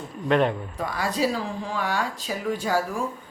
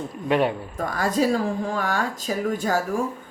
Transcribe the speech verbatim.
બરાબર. તો આજે હું આ છેલ્લું જાદુ